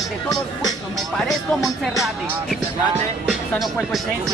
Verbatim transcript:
De todos los puestos, me parezco Monserrate. Monserrate, esa no fue el presente.